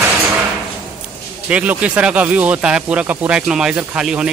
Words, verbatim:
देख लो किस तरह का व्यू होता है, पूरा का पूरा इकोनॉमाइजर खाली होने